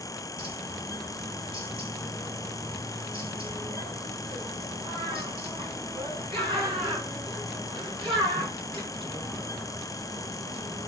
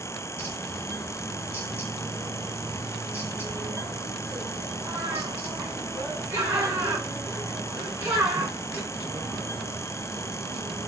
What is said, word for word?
(no speech)